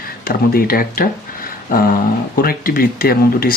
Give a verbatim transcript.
তার মধ্যে এটা একটা। কোনো একটি বৃত্তে এমন দুটি